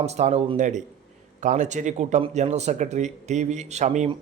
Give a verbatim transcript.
സ്ഥാനവും നേടി. കാനച്ചേരിക്കൂട്ടം general secretary T V Shameem